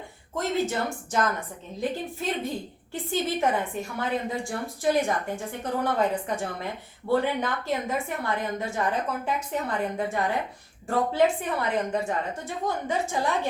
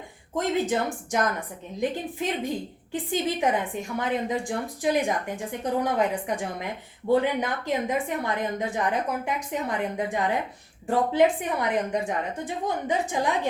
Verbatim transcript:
कोई भी जर्म्स जा ना सकें। लेकिन फिर भी किसी भी तरह से हमारे अंदर जर्म्स चले जाते हैं, जैसे कोरोना वायरस का जर्म है, बोल रहे हैं नाक के अंदर से हमारे अंदर जा रहा है, कॉन्टैक्ट से हमारे अंदर जा रहा है, ड्रॉपलेट से हमारे अंदर जा रहा है। तो जब वो अंदर चला गया